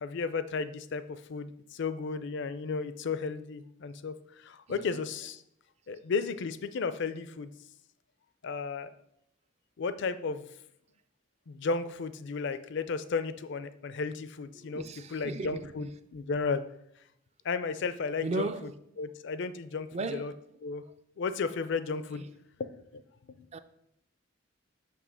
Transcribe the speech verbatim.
Have you ever tried this type of food? It's so good, yeah, you know, it's so healthy and stuff. Okay, so s- uh, basically, speaking of healthy foods, uh, what type of junk foods do you like? Let us turn it to un- unhealthy foods. You know, people like junk food in general. I myself, I You like junk food, know, but I don't eat junk foods a lot. well, So what's your favorite junk food?